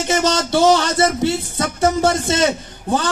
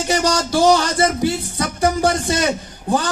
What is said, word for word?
के बाद दो हजार बीस सितंबर से वहां